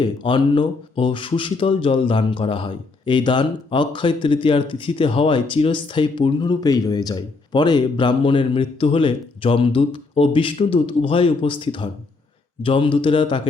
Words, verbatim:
অন্ন ও সুশীতল জল দান করা হয়। এই দান অক্ষয় তৃতীয়ার তিথিতে হওয়ায় চিরস্থায়ী পূর্ণরূপেই রয়ে যায়। পরে ব্রাহ্মণের মৃত্যু হলে যমদূত ও বিষ্ণুদূত উভয় উপস্থিত হন। যমদূতেরা তাকে